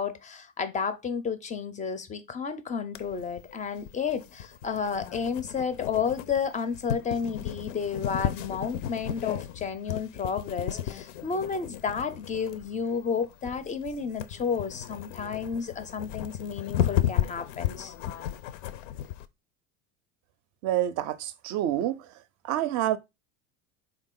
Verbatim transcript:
about adapting to changes we can't control it, and it uh, aims at all the uncertainty. They were mountain of genuine progress, moments that give you hope that even in a chores sometimes uh, something meaningful can happen. Well, that's true. I have